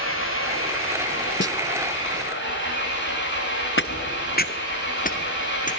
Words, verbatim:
(no speech)